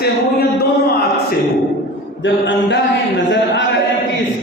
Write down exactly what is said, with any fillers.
से हो या दोनों आंख से हो, जब अंधा है नजर आ रहा है कि